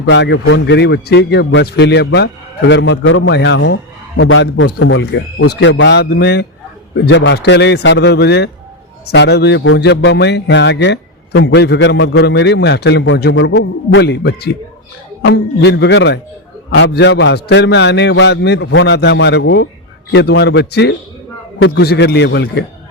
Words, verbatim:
आगे फोन करी बच्ची कि बस फेली अब्बा फिक्र मत करो मैं यहाँ हूँ, मैं बाद में पहुँचता बोल के। उसके बाद में जब हॉस्टल आई साढ़े दस बजे साढ़े दस बजे पहुँचे अब्बा मैं यहाँ आके, तुम कोई फिक्र मत करो मेरी, मैं हॉस्टल में पहुँचूँ बोल को बोली बच्ची। हम बिन फिक्र रहे। अब जब हॉस्टल में आने के बाद में फ़ोन आता है हमारे को कि तुम्हारी बच्ची खुदकुशी कर लिए बोल के।